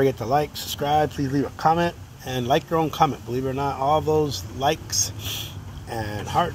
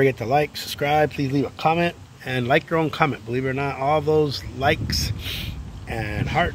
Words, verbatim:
forget to like, subscribe, please leave a comment, and like your own comment. Believe it or not, all those likes and hearts